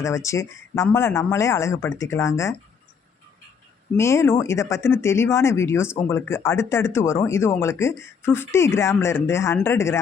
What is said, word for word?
அதை வச்சு நம்மளை நம்மளே அழகுபடுத்திக்கலாங்க. மேலும் இதை பற்றின தெளிவான வீடியோஸ் உங்களுக்கு அடுத்தடுத்து வரும். இது உங்களுக்கு ஃபிஃப்டி கிராம்லேருந்து ஹண்ட்ரட் கிராம்